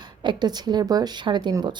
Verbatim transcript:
একটা ছেলের বয়স সাড়ে তিন বছর।